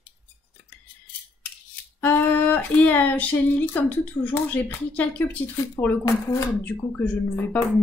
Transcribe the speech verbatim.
Euh, et euh, chez Lily, comme tout toujours, j'ai pris quelques petits trucs pour le concours, du coup que je ne vais pas vous